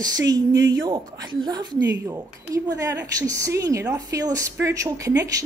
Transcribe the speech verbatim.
see New York. I love New York, even without actually seeing it. I feel a spiritual connection